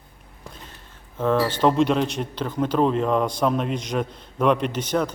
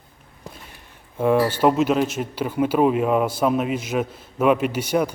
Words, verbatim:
Стовби, до речі, трьохметрові, а сам навіс вже два п'ятдесят.